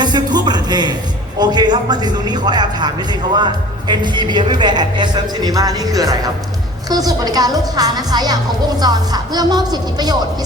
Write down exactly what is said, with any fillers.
เซฟทั่วประเทศโอเคครับมาถึงตรงนี้ขอแอบถามนิดนึงครับว่า เอ็น ที บี Everywhere at เอส เอฟ Cinema นี่คืออะไรครับคือจุดบริการลูกค้านะคะอย่างครบวงจรค่ะเพื่อมอบสิทธิประโยชน์